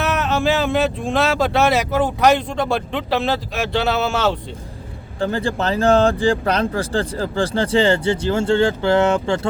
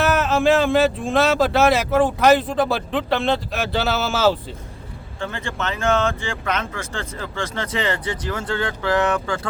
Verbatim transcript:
અમે અમે જૂના બધા રેકોર્ડ ઉઠાવીશું તો બધું જ તમને જણાવવામાં આવશે. તમે જે પાણીનો જે પ્રાણ પ્રશ્ન પ્રશ્ન છે, જે જીવન જરૂરિયાત પ્રથમ